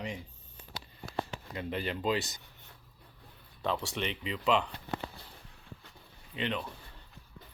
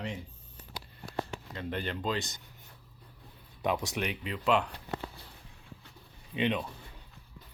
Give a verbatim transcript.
Amin. Ganda dyan boys. Tapos lake view pa. You know.